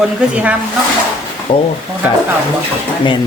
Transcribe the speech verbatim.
คนคือสิห้ามเนาะโอ้กะแมน